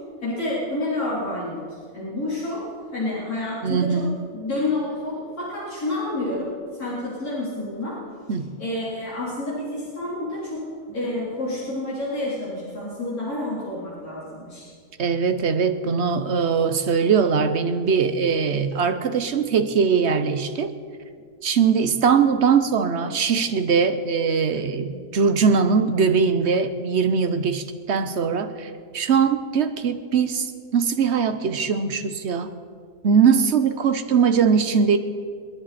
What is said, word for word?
Bir de bu ne laubalilik? Yani bu şu, hani hayatımda Hı-hı. çok dönüm noktası oldu. Fakat şunu anlıyorum, sen katılır mısın buna? Ee, aslında biz İstanbul'da çok e, koşturmacalı yaşamışız. Aslında daha rahat olmak lazımmış. Evet evet bunu e, söylüyorlar. Benim bir e, arkadaşım Fethiye'ye yerleşti. Şimdi İstanbul'dan sonra Şişli'de e, Curcuna'nın göbeğinde yirmi yılı geçtikten sonra şu an diyor ki biz nasıl bir hayat yaşıyormuşuz ya? Nasıl bir koşturmacanın içinde